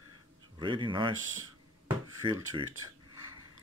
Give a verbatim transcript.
So really nice feel to it.